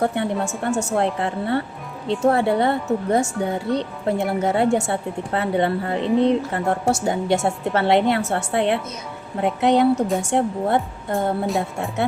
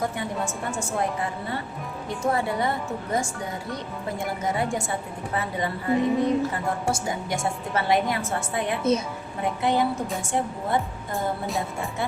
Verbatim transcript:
yang dimasukkan sesuai karena itu adalah tugas dari penyelenggara jasa titipan, dalam hal ini kantor pos dan jasa titipan lainnya yang swasta ya. Iya. Mereka yang tugasnya buat e, mendaftarkan